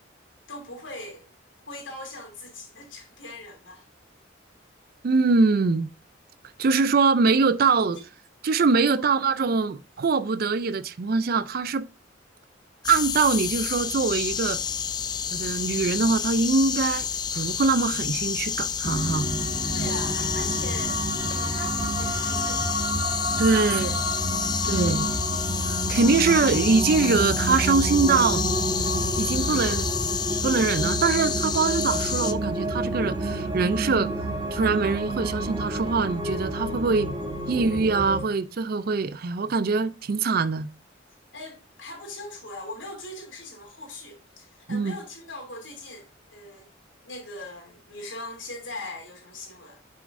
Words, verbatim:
都不会挥刀向自己的枕边人吧？嗯，就是说没有到，就是没有到那种迫不得已的情况下，他是按道理就是说，作为一个呃女人的话，她应该不会那么狠心去搞他哈。对啊，而且他也还是对对，肯定是已经惹他伤心到已经不能不能忍了。但是他官司打输了，我感觉他这个人人设突然没人会相信他说话，你觉得他会不会抑郁啊？会最后会，哎呀，我感觉挺惨的。哎，还不清楚哎，我没有追这个事情的后续，呃，没有嗯。听到过最近呃那个女生现在有什么新闻。